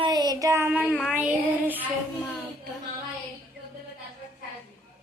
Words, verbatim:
এটা আমার মা, এই ঘরের সব মা।